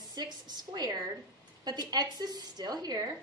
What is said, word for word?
six squared, but the x is still here.